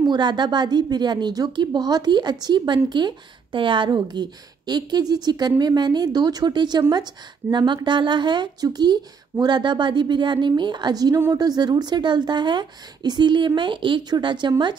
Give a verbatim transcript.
मुरादाबादी बिरयानी, जो कि बहुत ही अच्छी बनके तैयार होगी। एक केजी चिकन में मैंने दो छोटे चम्मच नमक डाला है। चूँकि मुरादाबादी बिरयानी में अजीनोमोटो ज़रूर से डलता है, इसीलिए मैं एक छोटा चम्मच